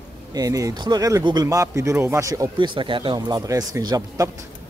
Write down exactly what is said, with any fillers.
يعني ادخلوا غير لجوجل ماب يديروا مارشي اوبوس راك يعطيهم لادريس فين جا بالضبط